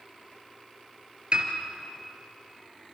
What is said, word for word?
(no speech)